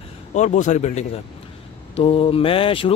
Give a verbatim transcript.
और बहुत सारी बिल्डिंग्स हैं। तो मैं शुरू